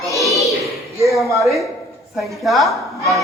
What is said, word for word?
ये हमारी संख्या